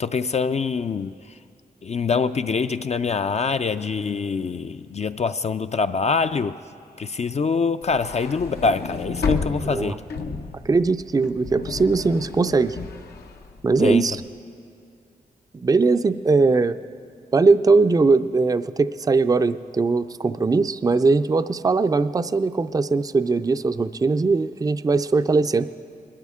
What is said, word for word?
Tô pensando em, em dar um upgrade aqui na minha área de, de atuação do trabalho. Preciso, cara, sair do lugar, cara. É isso mesmo que eu vou fazer. Boa. Acredito que, que é possível sim, você consegue. Mas é É, então. isso. Beleza, é, valeu então, Diogo. É, vou ter que sair agora e ter outros compromissos, mas a gente volta a se falar e vai me passando aí como tá sendo o seu dia a dia, suas rotinas e a gente vai se fortalecendo.